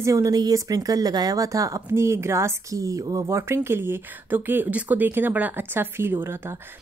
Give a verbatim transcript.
उन्होंने ये स्प्रिंकल लगाया हुआ था अपनी ग्रास की वाटरिंग के लिए, तो कि जिसको देखे ना बड़ा अच्छा फील हो रहा था।